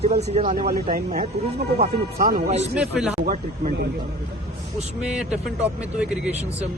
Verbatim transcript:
Festival season आने वाले time में है, टूरिज्म को काफी नुकसान होगा इसमें फिलहाल होगा ट्रीटमेंट उनका। उसमें टिफिन टॉप में तो एक इरिगेशन से